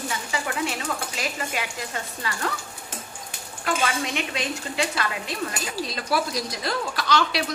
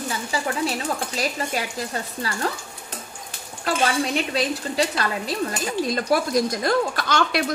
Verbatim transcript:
ఇదంతా కూడా నేను ఒక ప్లేట్లోకి యాడ్ చేసేస్తున్నాను. ఒక వన్ మినిట్ వేయించుకుంటే చాలండి. మునగ నీళ్ళు పోపు గింజలు ఒక హాఫ్ టేబుల్